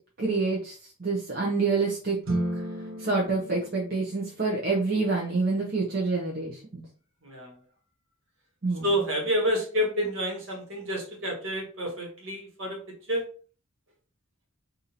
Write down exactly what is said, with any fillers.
creates this unrealistic sort of expectations for everyone, even the future generations. Yeah. Yeah. So, have you ever skipped enjoying something just to capture it perfectly for a picture?